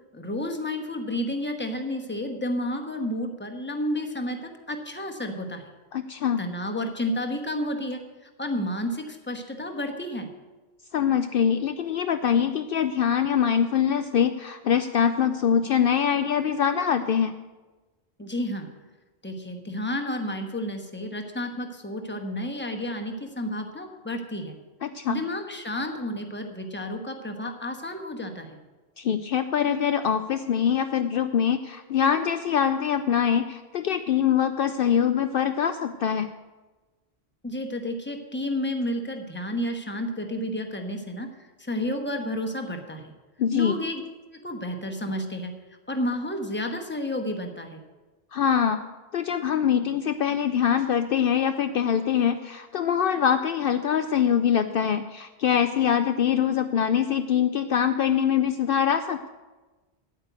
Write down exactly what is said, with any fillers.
रोज mindful breathing या टहलने से दिमाग और मूड पर लंबे समय तक अच्छा असर होता है। अच्छा, तनाव और चिंता भी कम होती है और मानसिक स्पष्टता बढ़ती है। समझ गई। लेकिन ये बताइए कि क्या ध्यान या माइंडफुलनेस से रचनात्मक सोच या नए आइडिया भी ज्यादा आते हैं? जी हाँ, देखिए ध्यान और माइंडफुलनेस से रचनात्मक सोच और नए आइडिया आने की संभावना बढ़ती है। अच्छा, दिमाग शांत होने पर विचारों का प्रवाह आसान हो जाता है। ठीक है। पर अगर ऑफिस में या फिर ग्रुप में ध्यान जैसी आदतें अपनाएं, तो क्या टीम वर्क का सहयोग में फर्क आ सकता है? जी तो देखिए, टीम में मिलकर ध्यान या शांत गतिविधियां करने से ना सहयोग और भरोसा बढ़ता है। जी, लोग एक दूसरे को बेहतर समझते हैं और माहौल ज्यादा सहयोगी बनता है। हाँ। तो जब हम मीटिंग से पहले ध्यान करते हैं या फिर टहलते हैं, तो माहौल वाकई हल्का और सहयोगी लगता है। क्या ऐसी आदतें रोज अपनाने से टीम के काम करने में भी सुधार आ सकता